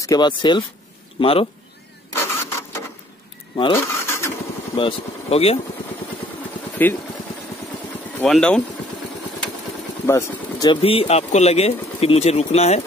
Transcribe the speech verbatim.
इसके बाद सेल्फ मारो मारो, बस हो गया। फिर वन डाउन, बस जब भी आपको लगे कि मुझे रुकना है